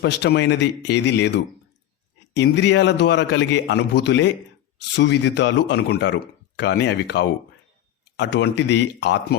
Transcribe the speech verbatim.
స్పష్టమైనది ఏదీ లేదు. ఇంద్రియాల ద్వారా కలిగే అనుభూతులే సువిదితాలు అనుకుంటారు, కానీ అవి కావు. అటువంటిది ఆత్మ